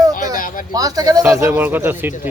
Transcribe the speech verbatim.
পাঁচ টাকা সবচেয়ে বড় কথা সিট